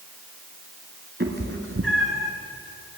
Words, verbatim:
(no speech)